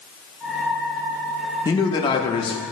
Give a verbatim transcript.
He knew that neither his